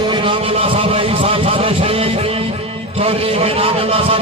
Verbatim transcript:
नाम अल्लाह साहब ईसा साहब शरीफ चौधरी के नाम अल्लाह साहब